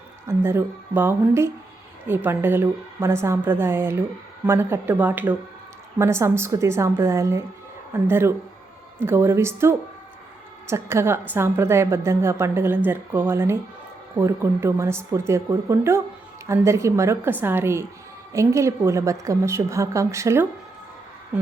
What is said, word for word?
అందరూ బాగుండి ఈ పండుగలు మన సాంప్రదాయాలు, మన కట్టుబాట్లు, మన సంస్కృతి సాంప్రదాయాలని అందరూ గౌరవిస్తూ చక్కగా సాంప్రదాయబద్ధంగా పండుగలను జరుపుకోవాలని కోరుకుంటూ మనస్ఫూర్తిగా కోరుకుంటూ అందరికీ మరొక్కసారి ఎంగిలి పూల బతుకమ్మ శుభాకాంక్షలు.